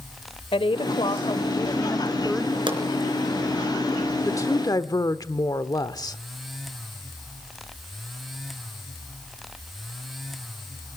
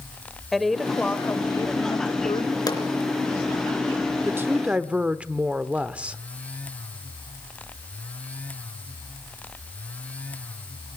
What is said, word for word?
At eight o'clock on the third, the two diverge more or less.